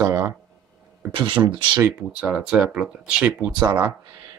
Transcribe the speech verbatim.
cala, przepraszam, trzy i pół cala, co ja plotę, trzy i pół cala,